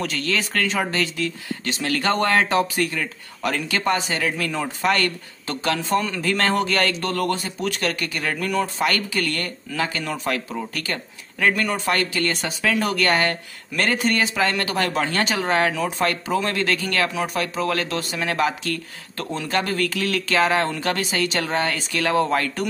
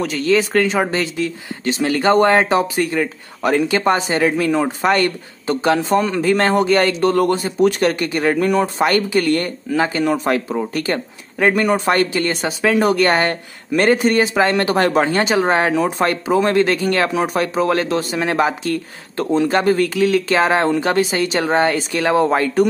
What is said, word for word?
मुझे ये स्क्रीनशॉट भेज दी जिसमें लिखा हुआ है टॉप सीक्रेट और इनके पास है Redmi Note फाइव। तो कंफर्म भी मैं हो गया एक दो लोगों से पूछ करके कि Redmi Note फाइव के लिए, ना कि Note फाइव Pro, ठीक है। Redmi Note फाइव के लिए सस्पेंड हो गया है। मेरे थ्री एस प्राइम में तो भाई बढ़िया चल रहा है। Note फाइव Pro में भी देखेंगे आप, Note फाइव Pro वाले दोस्त से मैंने बात की तो उनका भी वीकली लिख के आ रहा है, उनका भी सही चल रहा है। इसके अलावा वाई टू